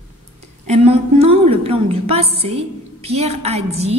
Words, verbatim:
Et maintenant, le plan du passé, Pierre a dit